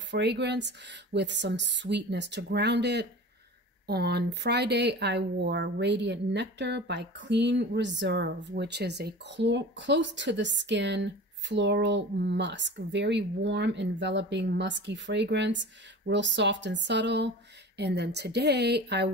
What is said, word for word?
fragrance with some sweetness to ground it. On Friday, I wore Radiant Nectar by Clean Reserve, which is a close to the skin floral musk. Very warm, enveloping, musky fragrance, real soft and subtle. And then today, I